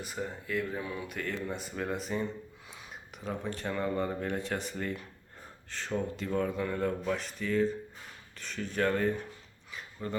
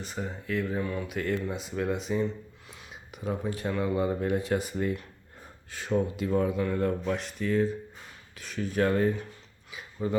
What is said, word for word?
Ev remontu, ev nəsib eləsin. Trapın kənarları belə kəsilib. Şov divardan elə başlayır, düşür gəlir. Buradan